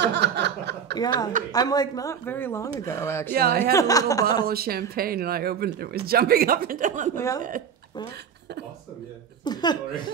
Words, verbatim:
Yeah, really? I'm like, not very long ago, actually. Yeah, I had a little bottle of champagne, and I opened it. It was jumping up and down on the yeah. bed. Yeah. Awesome, yeah. That's a good story.